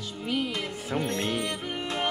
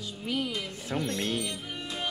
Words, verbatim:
Mean. So mean.